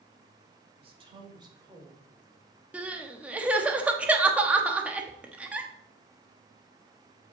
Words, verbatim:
His tongue was cold. Oh, God.